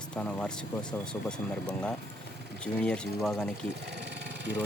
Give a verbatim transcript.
తన వార్షికోత్సవ శుభ సందర్భంగా జూనియర్స్ విభాగానికి ఈరోజు